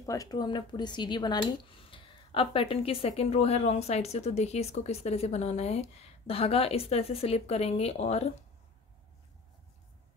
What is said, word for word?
First row हमने पूरी सीधी बना ली। अब पैटर्न की सेकंड रो है रॉन्ग साइड से, तो देखिए इसको किस तरह से बनाना है। धागा इस तरह से स्लिप करेंगे और